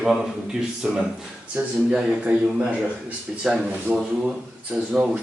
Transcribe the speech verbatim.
Івано-Франківськ цемент. Це земля, яка є в межах спеціального дозволу. Це знову ж